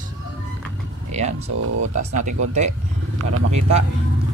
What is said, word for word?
Ayan, so taas natin konti para makita.